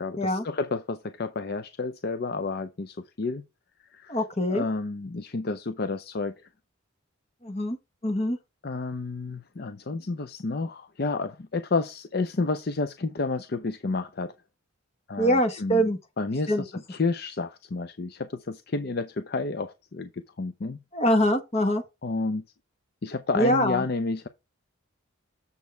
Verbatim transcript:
glaube, das ist Ja. auch etwas, was der Körper herstellt selber, aber halt nicht so viel. Okay. Ähm, ich finde das super, das Zeug. Mhm. Mhm. Ähm, ansonsten was noch? Ja, etwas essen, was dich als Kind damals glücklich gemacht hat. Ja, Ähm, stimmt, bei mir ist das stimmt. so Das ist Kirschsaft zum Beispiel. Ich habe das als Kind in der Türkei oft, äh, getrunken Aha, aha. und ich habe da ein Jahr Ja. nämlich